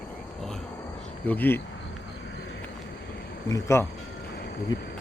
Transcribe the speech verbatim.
어, 여기 보니까 여기